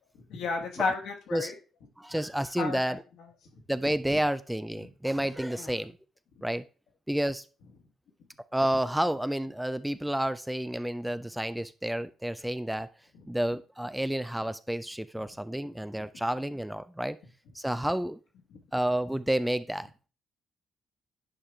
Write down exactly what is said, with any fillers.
Yeah, that's arrogant, right? Just just assume that Arrogantness. the way they are thinking, they might think the same, right? Because uh how I mean uh, the people are saying, I mean the, the scientists, they're they're saying that the uh, alien have a spaceship or something and they're traveling and all, right? So how uh, would they make that?